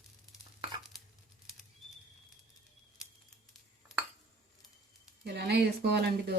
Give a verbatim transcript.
ఇలానే వేసుకోవాలండి దోశ.